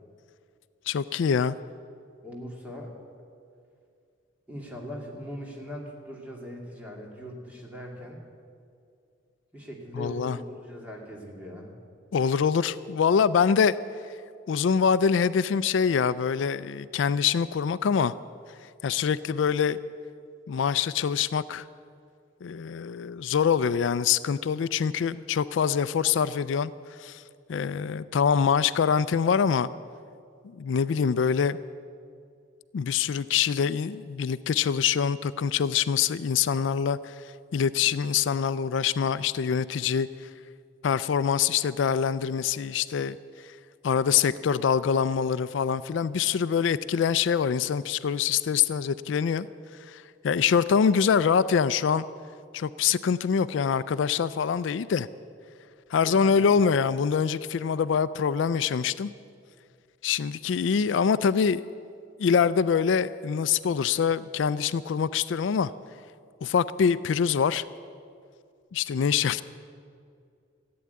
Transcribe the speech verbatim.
Çok iyi ya. Olursa inşallah mum işinden tutturacağız, e-ticaret, yurt dışı derken bir şekilde Valla. yolunu bulacağız herkes gibi ya. Olur olur. Valla ben de uzun vadeli hedefim şey ya böyle e, kendi işimi kurmak ama ya sürekli böyle maaşla çalışmak e, zor oluyor yani sıkıntı oluyor çünkü çok fazla efor sarf ediyorsun. E, tamam maaş garantin var ama ne bileyim böyle bir sürü kişiyle i- birlikte çalışıyorsun, takım çalışması, insanlarla iletişim, insanlarla uğraşma, işte yönetici, performans işte değerlendirmesi, işte arada sektör dalgalanmaları falan filan bir sürü böyle etkileyen şey var. İnsanın psikolojisi ister istemez etkileniyor. Ya iş ortamım güzel, rahat yani şu an çok bir sıkıntım yok yani arkadaşlar falan da iyi de. Her zaman öyle olmuyor yani. Bundan önceki firmada bayağı problem yaşamıştım. Şimdiki iyi ama tabii ileride böyle nasip olursa kendi işimi kurmak istiyorum ama ufak bir pürüz var. İşte ne iş yap